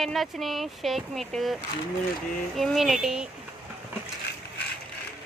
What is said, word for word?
ఎన్ని వచ్చినాయి? Sheikh meet, immunity immunity